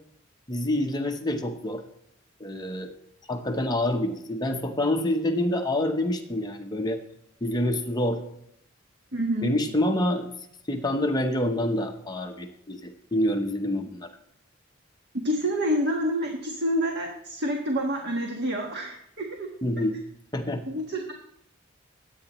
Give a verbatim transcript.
Dizi izlemesi de çok zor. Ee, Hakikaten ağır bir dizi. Ben Sopranos'u izlediğimde ağır demiştim yani. Böyle izlemesi zor Hı hı. demiştim ama Six Feet Under bence ondan da ağır bir dizi. Bilmiyorum izledim mi bunları. İkisini de izlemedim ve ikisini de sürekli bana öneriliyor. Hı hı. Bir türlü